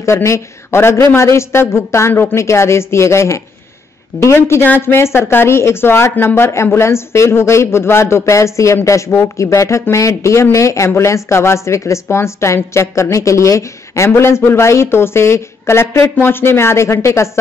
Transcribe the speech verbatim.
करने और अग्रिम आदेश तक भुगतान रोकने के आदेश दिए गए हैं। डीएम की जांच में सरकारी एक सौ आठ नंबर एम्बुलेंस फेल हो गई। बुधवार दोपहर सीएम डैशबोर्ड की बैठक में डीएम ने एम्बुलेंस का वास्तविक रिस्पांस टाइम चेक करने के लिए एम्बुलेंस बुलवाई तो उसे कलेक्ट्रेट पहुंचने में आधे घंटे का